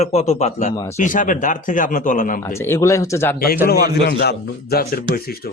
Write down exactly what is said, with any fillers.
কত পাতলা, পিশাবের ধার থেকে আপনার তলা নামবে। আচ্ছা, এগুলাই হচ্ছে জাত বাচ্চা, এগুলো অরিজিনাল জাত জাতের বৈশিষ্ট্য।